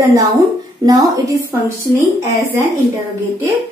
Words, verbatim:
the noun. Now it is functioning as an interrogative